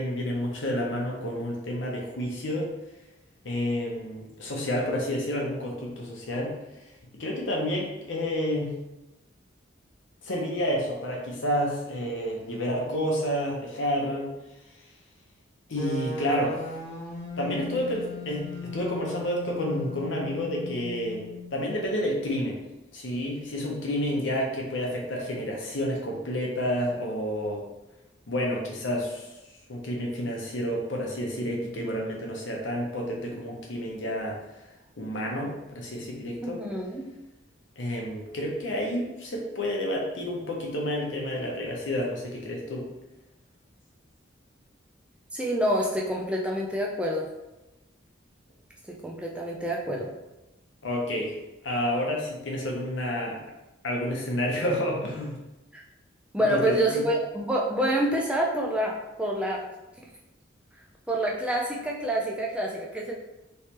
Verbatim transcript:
viene mucho de la mano con un tema de juicio eh, social, por así decirlo, algún constructo social. Y creo que también eh, serviría eso, para quizás eh, liberar cosas, dejar. Y claro, también estuve, eh, estuve conversando esto con, con un amigo de que también depende del crimen, ¿sí? Si es un crimen ya que puede afectar generaciones completas o, bueno, quizás un crimen financiero, por así decir, y que igualmente no sea tan potente como un crimen ya humano, por así decirlo. Ujú. Eh, creo que ahí se puede debatir un poquito más el tema de la privacidad, no sé qué crees tú. Sí, no, estoy completamente de acuerdo. Estoy completamente de acuerdo. Ok, ahora si tienes alguna, algún escenario Bueno, pues yo sí voy, hipotético. vo- voy a empezar por la, por la, por la clásica, clásica, clásica, que es el